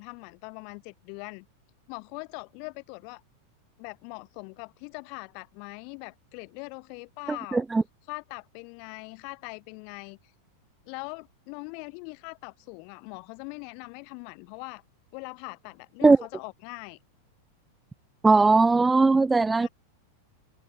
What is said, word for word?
ทำหมันตอนประมาณเจ็ดเดือนหมอเขาก็เจาะเลือดไปตรวจว่าแบบเหมาะสมกับที่จะผ่าตัดไหมแบบเกล็ดเลือดโอเคเปล่าค่าตับเป็นไงค่าไตเป็นไงแล้วน้องแมวที่มีค่าตับสูงอ่ะหมอเขาจะไม่แนะนำให้ทำหมันเพราะว่าเวลาผ่าตัดอะเลือดเขาจะออกง่ายอ๋อเข้าใจแล้ว